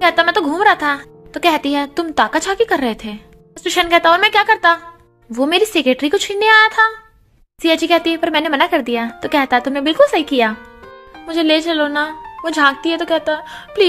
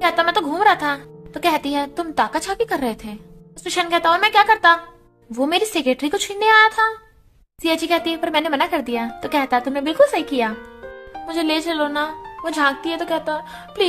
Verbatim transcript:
कहता मैं तो घूम रहा था। तो कहती है तुम ताका झाकी कर रहे थे। सुशांत कहता और मैं क्या करता, वो मेरी सेक्रेटरी को छीनने आया था। सियाची कहती है पर मैंने मना कर दिया। तो कहता तुमने बिल्कुल सही किया, मुझे ले चलो ना। वो झांकती है तो कहता प्लीज